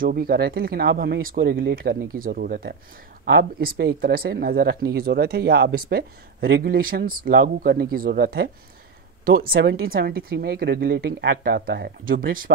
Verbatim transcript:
जो भी कर रहे थे, लेकिन अब हमें इसको रेगुलेट करने की ज़रूरत है। अब इस पर एक तरह से नज़र रखने की ज़रूरत है या अब इस पर रेगुलेशंस लागू करने की ज़रूरत है। तो सेवनटीन सेवेंटी थ्री में एक रेगुलेटिंग एक्ट आता है जो ब्रिटिश